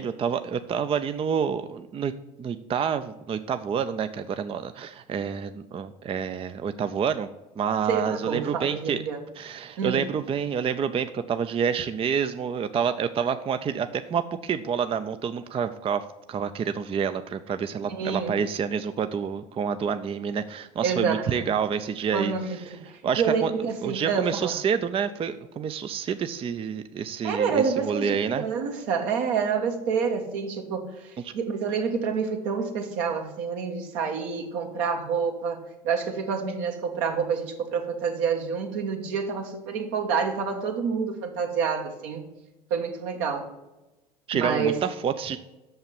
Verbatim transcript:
Eu tava, eu tava ali no, no, no oitavo, no oitavo ano, né? Que agora é, no, é, no- é oitavo ano, Sei lá mas eu como lembro fala bem hoje em que dia. eu lembro Hum. bem, eu lembro bem porque eu tava de Ash mesmo, eu tava, eu tava com aquele, até com uma Pokébola na mão, todo mundo ficava, ficava, ficava querendo ver ela pra, pra ver se ela, ela Sim, parecia mesmo com a do, com a do anime, né? Nossa, foi muito exato. legal, velho, esse dia Ai, aí. nossa, sim. Eu E acho eu que a lembro que o assim, dia ah, começou fala. cedo, né? Foi, começou cedo esse, esse, Era, esse depois que a rolê gente é aí, né? criança, é, era uma besteira, assim, tipo. A gente e- Mas eu lembro que pra mim foi tão especial, assim, eu lembro de sair, comprar roupa. Eu acho que eu fui com as meninas comprar roupa, a gente comprou fantasia junto, e no dia eu tava super empolgada, e tava todo mundo fantasiado, assim. Foi muito legal. tiramos muita Mas foto.